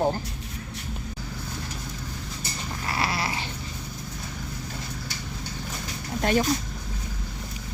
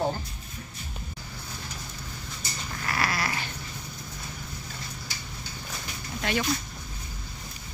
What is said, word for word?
ผมไปยกมา